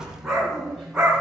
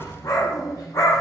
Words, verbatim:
(no speech)